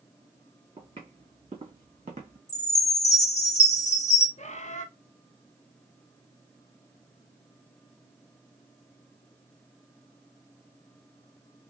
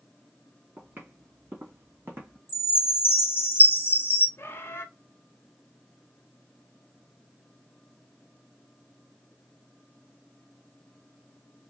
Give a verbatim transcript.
(no speech)